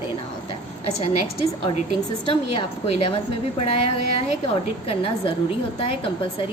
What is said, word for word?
देना होता है। अच्छा, नेक्स्ट इज़ ऑडिटिंग सिस्टम। ये आपको इलेवेंथ में भी पढ़ाया गया है कि ऑडिट करना ज़रूरी होता है, कंपलसरी